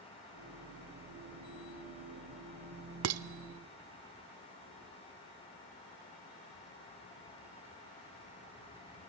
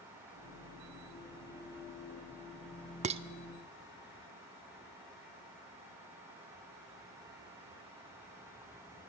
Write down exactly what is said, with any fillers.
(no speech)